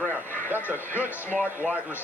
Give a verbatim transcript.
That's a good, smart wide receiver.